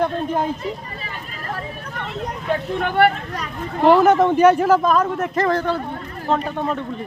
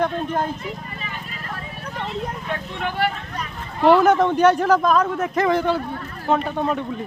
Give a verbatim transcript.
कौन तुम दिखाई बाहर को देखे जो कंटा तुम बुले